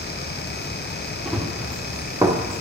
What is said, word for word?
(no speech)